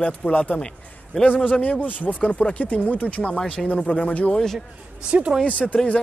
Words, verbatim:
por lá também. Beleza, meus amigos? Vou ficando por aqui, tem muita última marcha ainda no programa de hoje. Citroën C três